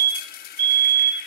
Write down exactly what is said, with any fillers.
(no speech)